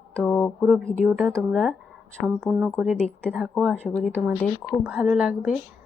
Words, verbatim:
তো পুরো ভিডিওটা তোমরা সম্পূর্ণ করে দেখতে থাকো, আশা করি তোমাদের খুব ভালো লাগবে।